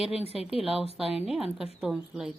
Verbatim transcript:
Ear rings అయితే ఇలా వస్తాయండి అన్కట్ స్టోన్స్లో అయితే.